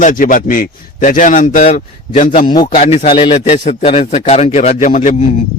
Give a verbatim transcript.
आनंदाची बातमी. त्याच्यानंतर ज्यांचा मुख काढणीस आलेला त्या शेतकऱ्यांचं कारण की राज्यामधले